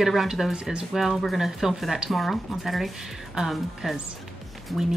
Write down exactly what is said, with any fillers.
get around to those as well. We're gonna film for that tomorrow on Saturday because um, we need